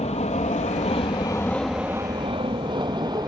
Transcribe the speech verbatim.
(no speech)